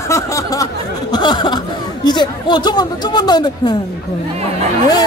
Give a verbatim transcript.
이제 어 좀만 더 좀만 더 했네.